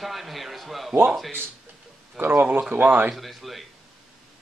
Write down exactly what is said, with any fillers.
What? Got to have a look at why.